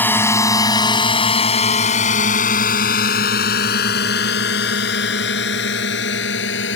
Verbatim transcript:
(no speech)